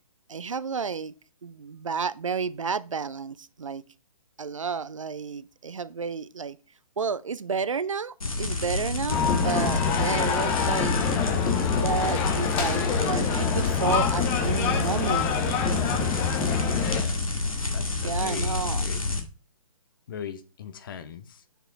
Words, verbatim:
I have like bad, very bad balance, like a lot. Like I have very like, well, it's better now. It's better now, but when I was like that, like I could fall at any moment. That's Yeah, very no. very intense.